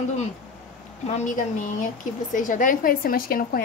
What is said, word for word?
Uma amiga minha que vocês já devem conhecer, mas quem não conhece,